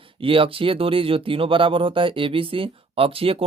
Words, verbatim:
ये अक्षीय दूरी जो तीनों बराबर होता है ए बी सी, अक्षीय